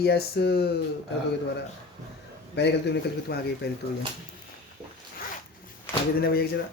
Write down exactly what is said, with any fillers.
yes दोबारा पहले गलती निकल के तुम आ गई पहले तो भैया आगे देना भैया जरा